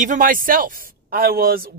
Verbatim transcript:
Even myself, I was